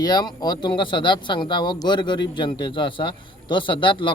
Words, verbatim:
P M हो तुमकां सदांच सांगता हो गोरगरीब जनतेचो आसा तो सदांच